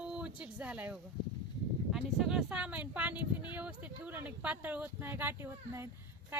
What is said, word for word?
चिक झालाय हो आणि सगळं सामान पाणी पिणी व्यवस्थित ठेवलं नाही, पातळ होत नाही, गाठी होत नाहीत.